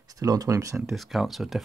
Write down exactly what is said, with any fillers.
Still on twenty percent discount, so definitely